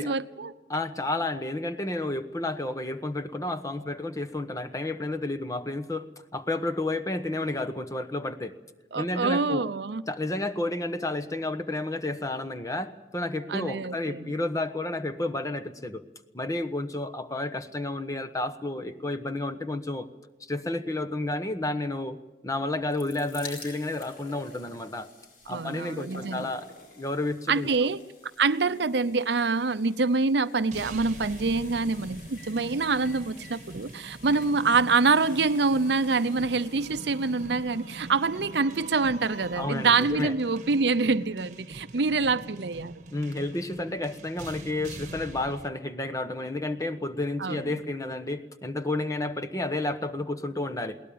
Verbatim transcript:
వరకు? ఆ! చాలా అండి. ఎందుకంటే నేను ఎప్పుడు నాకు ఒక ఇయర్‌ఫోన్స్ పెట్టుకోవడం, ఆ సాంగ్స్ పెట్టుకొని చేస్తూ ఉంటాను. నాకు టైం ఎప్పుడైందో తెలీదు. మా ఫ్రెండ్స్ అప్పుడప్పుడు రెండు అయిపోయి నేను తినేవాడిని కాదు కొంచెం వర్క్‌లో పడితే. ఓ ఎందుకంటే నాకు ఓహ్! చ నిజంగా కోడింగ్ అంటే చాలా ఇష్టం కాబట్టి ప్రేమగా చేస్తా ఆనందంగా. సో, నాకెప్పుడు అదే. ఒక్కసారి ఈరోజు దాకా కూడా నాకెప్పుడు బర్డెన్ అనిపించలేదు. మరీ కొంచెం అప్పటి వరకు కష్టంగా ఉండి ఆ టాస్క్‌లు ఎక్కువ ఇబ్బందిగా ఉంటే కొంచెం స్ట్రెస్ అనేది ఫీల్ అవుతాం గానీ, దాన్ని నేను నా వల్ల కాదు వదిలేద్దాం అనే ఫీలింగ్ అనేది రాకుండా ఉంటుందనమాట. ఆ పనిని అవునవును. కొంచెం చాలా నిజంగా. గౌరవించి అంటే కొంచెం అంటారు కదండీ! ఆహ్, నిజమైన పని జ మనం పని చేయంగానే మనకి నిజమైన ఆనందం వచ్చినప్పుడు, మనం అన్ అనారోగ్యంగా ఉన్నా గాని, మన హెల్త్ ఇష్యూస్ ఏమైనా ఉన్నా గాని, అవన్నీ కనిపించవంటారు గదండీ! అవునండి. దాని మీద నిజమే. మీ ఒపీనియన్ ఏంటిదండి? మీరెలా ఫీల్ అయ్యారు? హ్మ్. హెల్త్ ఇష్యూస్ అంటే ఖచ్చితంగా మనకి స్ట్రెస్ అనేది బాగా వస్తదండి. హెడ్‌ఏక్ రావటం గాని, ఎందుకంటే పొద్దున్నుంచి అదే అవును. స్క్రీన్ గదండీ. ఎంత కోడింగ్ అయినప్పటికీ అదే ల్యాప్‌టాప్ ముందు కూర్చుంటూ ఉండాలి.